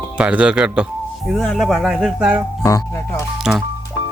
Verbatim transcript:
പഴുത്തൊക്കെ കേട്ടോ. ഇത് നല്ല പഴം, ഇത് എടുത്താലോ? ആ കേട്ടോ. ആ